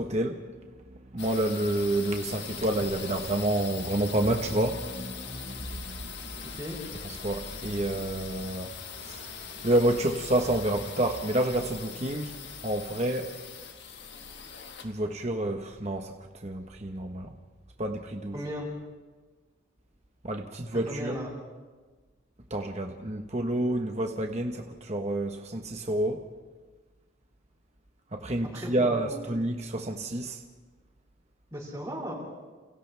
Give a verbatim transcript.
Hôtel. Moi, là, le, le cinq étoiles, là, il avait l'air vraiment, vraiment pas mal, tu vois. Ok. Et euh, la voiture, tout ça, ça on verra plus tard. Mais là, je regarde sur Booking. En vrai, une voiture, euh, non, ça coûte un prix normal. C'est pas des prix de ouf. Combien? Ah, les petites voitures. Attends, je regarde. Une Polo, une Volkswagen, ça coûte genre euh, soixante-six euros. Après, une Après, Kia Stonic, soixante-six. Bah, c'est rare.